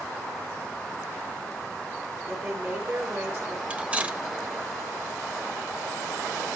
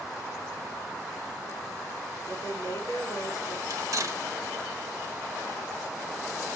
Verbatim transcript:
But they made their way to the top.